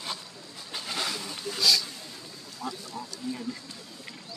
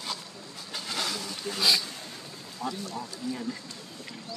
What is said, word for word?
Hot off, man.